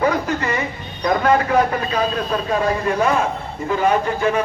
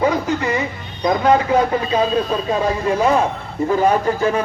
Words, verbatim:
ಪರಿಸ್ಥಿತಿ ಕರ್ನಾಟಕ ರಾಜ್ಯದಲ್ಲಿ ಕಾಂಗ್ರೆಸ್ ಸರ್ಕಾರ ಆಗಿದೆಯಲ್ಲ, ಇದು ರಾಜ್ಯ ಜನ